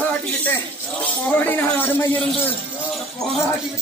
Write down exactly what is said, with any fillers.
போராட்டிக்கிட்டேன் கோடி நாள் அருமை இருந்து போராட்டி